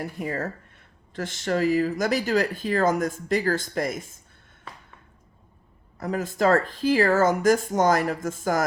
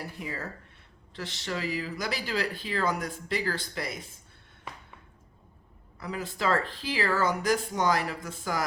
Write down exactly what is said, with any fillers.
in here, just show you. Let me do it here on this bigger space. I'm going to start here on this line of the sun.